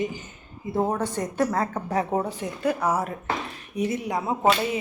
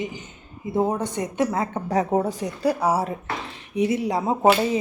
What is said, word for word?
இதோடு சேர்த்து மேக்கப் பேக்கோடு சேர்த்து ஆறு. இது இல்லாமல் கொடை